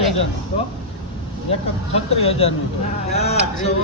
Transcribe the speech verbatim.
એક છત્રીસ હજાર નું